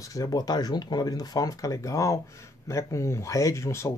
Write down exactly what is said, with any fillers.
Se quiser botar junto com o Labirinto do Fauno, fica legal, né? Com o head de um soldado.